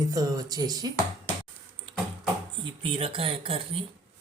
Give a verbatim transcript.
ఇది వచ్చేసి ఈ బీరకాయ కర్రీ